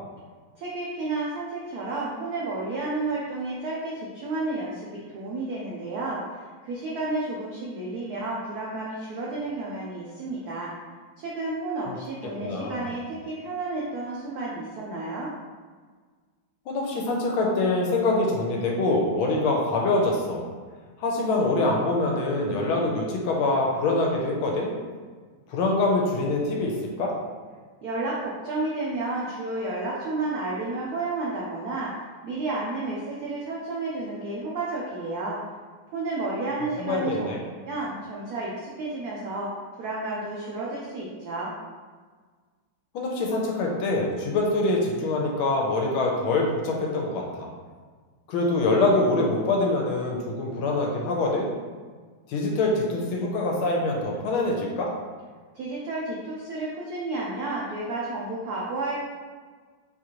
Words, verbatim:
책 읽기나 산책처럼 손을 멀리하는 활동에 짧게 집중하는 연습이 도움이 되는데요. 그 시간을 조금씩 늘리면 불안감이 줄어드는 경향이 있습니다. 최근 폰 그럴 수 없이 보낸 있겠구나. 시간에 특히 편안했던 순간이 있었나요? 폰 없이 산책할 때 생각이 정리되고 머리가 가벼워졌어. 하지만 오래 안 보면은 연락을 놓칠까봐 불안하기도 했거든? 불안감을 줄이는 팁이 있을까? 연락 걱정이 되면 주요 연락처만 알림을 허용한다거나 미리 안내 메시지를 설정해 두는 게 효과적이에요. 폰을 멀리하는 그렇게 시간을 해봐야겠네. 정하면 점차 익숙해지면서 불안감도 줄어들 수 있죠. 폰 없이 산책할 때 주변 소리에 집중하니까 머리가 덜 복잡했던 것 같아. 그래도 연락을 오래 못 받으면은 조금 불안하긴 하거든? 디지털 디톡스 효과가 쌓이면 더 편안해질까? 디지털 디톡스를 꾸준히 하면 뇌가 정보 과부하에